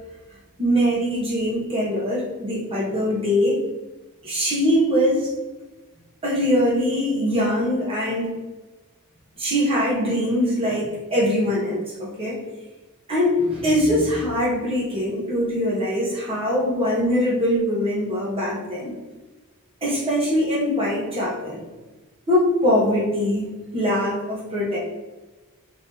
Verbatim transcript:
Mary Jane Keller the other day. She was a really young and she had dreams like everyone else, okay? And it's just heartbreaking to realize how vulnerable women were back then, especially in Whitechapel. No poverty, lack of protect.